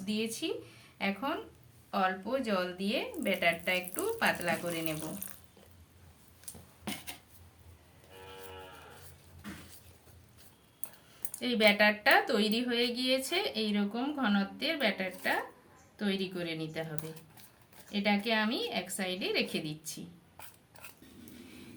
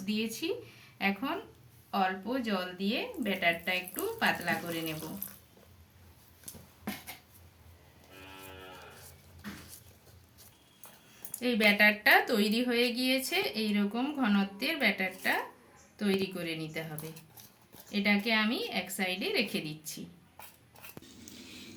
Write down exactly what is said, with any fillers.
দিয়েছি। এখন অল্প জল দিয়ে ব্যাটারটা একটু পাতলা করে নেব। এই ব্যাটারটা তৈরি হয়ে গিয়েছে। এই রকম ঘনত্বের ব্যাটারটা তৈরি করে নিতে হবে। এটাকে আমি এক সাইডে রেখে দিচ্ছি।